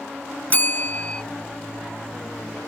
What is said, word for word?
(no speech)